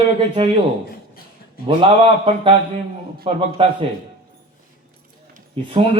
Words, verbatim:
के चाहिए बुलावा प्रवक्ता से कि सुन